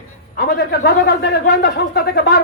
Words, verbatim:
আমাদেরকে গতকাল থেকে গোয়েন্দা সংস্থা থেকে বার